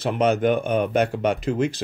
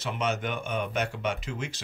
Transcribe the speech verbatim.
talking about uh, back about two weeks